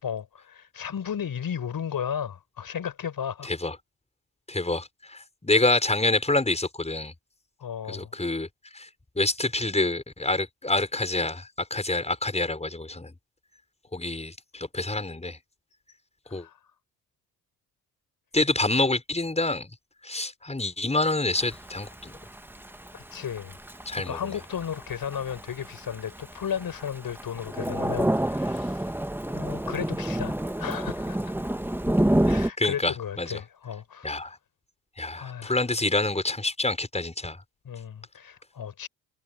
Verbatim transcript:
어, 삼분의 일이 오른 거야. 생각해봐. 대박, 대박. 내가 작년에 폴란드에 있었거든. 그래서 어, 그 웨스트필드 아르 아르카지아 아카디아 아카디아라고 하죠. 거기서는 거기 옆에 살았는데 그때도 밥 먹을 일 인당 한 이만 원은 냈어야 돼, 한국 돈으로. 그치. 잘 그러니까 먹으면. 한국 돈으로 계산하면 되게 비싼데 또 폴란드 사람들 돈으로 계산하면 뭐 그래도 비싸. 그러니까, 그랬던 것 같아. 맞아. 어, 야, 야, 아, 폴란드에서 일하는 거 참 쉽지 않겠다, 진짜. 음, 어,